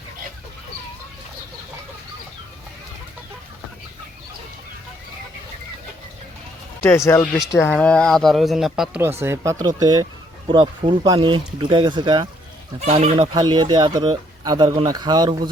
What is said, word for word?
special বৃষ্টি হ্যাঁ আদারের জন্য পাত্র আছে এই পাত্রতে পুরো ফুল পানি ঢুকে গেছে কা পানিগুলো ফালিয়ে দিয়ে আদার আদারগুলো খাওয়ার উপযোগী